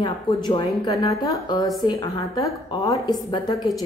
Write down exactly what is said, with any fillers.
आपको ज्वाइन करना था अ से अहाँ तक और इस बतख के